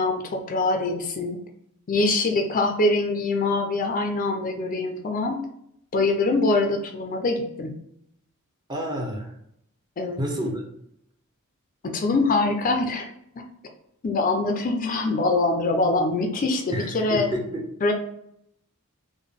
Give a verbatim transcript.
toprağa değsin. Yeşili, kahverengiyi, maviyi aynı anda göreyim falan. Bayılırım. Bu arada Tulum'a da gittim. Aa, Evet. nasıldı? Tulum harikaydı. Şimdi anlatırım sen ballandıra ballan. Müthişti. Bir kere